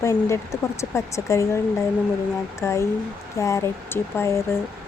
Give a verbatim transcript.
അപ്പോൾ എൻ്റെ അടുത്ത് കുറച്ച് പച്ചക്കറികൾ ഉണ്ടായിരുന്നു. മുരിങ്ങക്കായി, ക്യാരറ്റ്, പയർ,